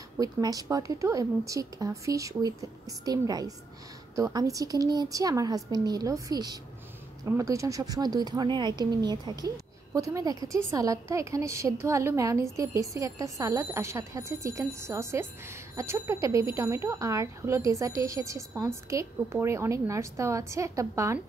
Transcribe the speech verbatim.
With mash potato এবং চিক fish with steam rice. তো আমি চিকেন নিয়েছি, আমার হাজব্যান্ড নিয়ে এলো ফিশ। আমরা দুইজন সবসময় দুই ধরনের আইটেমই নিয়ে থাকি। প্রথমে দেখাচ্ছি সালাদটা। এখানে সেদ্ধ আলু মেয়োনিজ দিয়ে বেসিক একটা সালাদ, আর সাথে আছে চিকেন সসেস আর ছোট্ট একটা বেবি টমেটো, আর হলো ডেজার্টে এসেছে স্পঞ্জ কেক, উপরে অনেক নাটস দেওয়া আছে, একটা বান